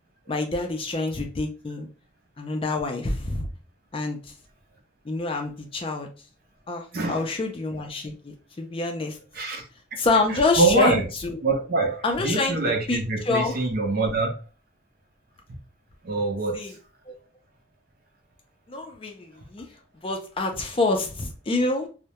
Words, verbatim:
my dad is trying to take in another wife, and you know I'm the child. Ah, I'll show the woman shake, to be honest. So I'm just But trying why? to But why? I'm Do just you trying feel to like she's picture. replacing your mother or what? See, not really, but at first, you know.